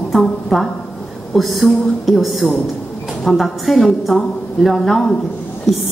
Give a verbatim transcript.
n'entend pas aux sourds et aux sourdes. Pendant très longtemps, leur langue ici